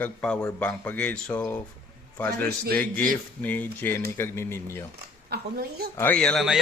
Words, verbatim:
kag power bank pagay. So Father's Day gift ni Jenny kag ni Ninyo. Ako na iyo. Ay, yala na.